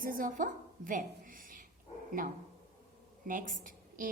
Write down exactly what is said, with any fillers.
of a web. Now next